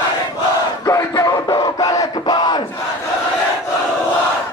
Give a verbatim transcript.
গর্জে উঠুক আরেকবার।